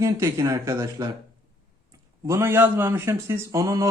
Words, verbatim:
Güntekin arkadaşlar. Bunu yazmamışım, siz onu not